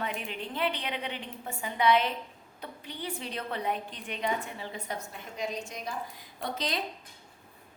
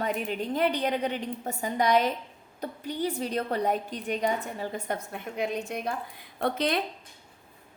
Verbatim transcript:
हमारी रीडिंग है डियर। अगर रीडिंग पसंद आए तो प्लीज़ वीडियो को लाइक कीजिएगा, चैनल को सब्सक्राइब कर लीजिएगा। ओके।